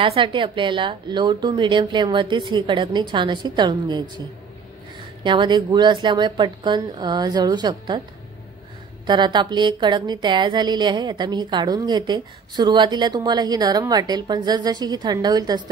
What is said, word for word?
यासाठी आपल्याला लो to medium flame वरतीच ही कडकणी छान अशी तळून घ्यायची। यामध्ये गुळ असल्यामुळे पटकन जळू शकतात। तर आता आपली एक कडकणी तयार झालेली आहे। आता मी ही काढून घेते। सुरुवातीला तुम्हाला ही नरम वाटेल, पण जसजशी ही थंड होईल तस